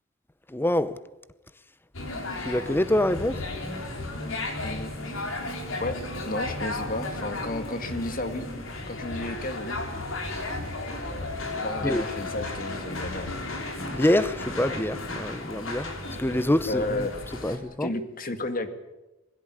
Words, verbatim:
Waouh! Tu la connais toi la réponse? Ouais, non, je connaissais pas. Enfin, quand, quand tu me dis ça, oui. Quand tu me dis lesquels, oui. Quand je fais ça, je te dis euh, bière, je sais pas, bière. Ouais, bière, bière. Parce que les autres, euh, c'est pas, c'est le, c'est le cognac.